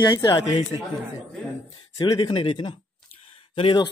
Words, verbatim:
यहीं से आए थे, यहीं से सीढ़ी दिख नहीं रही थी ना। चलिए दोस्तों।